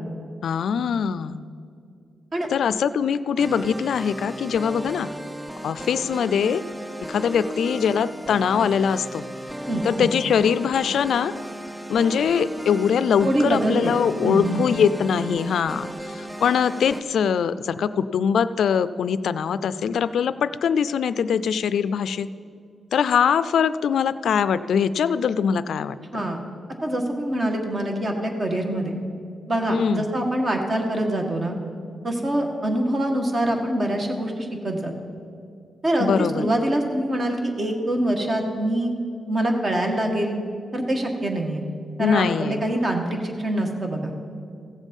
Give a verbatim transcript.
हां. पण तर असं तुम्ही कुठे बघितलं आहे का, की जेव्हा बघा ना, ऑफिसमध्ये एखादा व्यक्ती ज्याला तणाव आलेला असतो, हं, तर त्याची शरीर भाषा ना, म्हणजे एवढ्या थोडी लवकर आपल्याला बदलते. हं, ओळखू येत नाही. हां. पण अ, तेच अ, जर का कुटुंबात अ, कोणी तणावात असेल, तर आपल्याला पटकन दिसून येते त्याच्या शरीर भाषेत. तर हा फरक तुम्हाला काय वाटतो? ह्याच्याबद्दल तुम्हाला काय वाटतं? हां. आता जसं मी म्हणाले तुम्हाला, की आपल्या करिअरमध्ये बघा, हं. जसं आपण वाटचाल करत जातो ना, तसं अनुभवानुसार आपण बऱ्याचशा गोष्टी शिकत जातो. तर अगदी बरोबर. सुरुवातीलाच तुम्ही म्हणाल, की एक ते दोन वर्षात तुम्ही तुम्हाला कळायला लागेल, तर ते शक्य नाहीये. कारण नाहीये. आपल्याकडे काही तांत्रिक शिक्षण नसतं बघा.